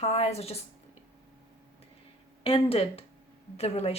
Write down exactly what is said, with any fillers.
has or just ended the relationship.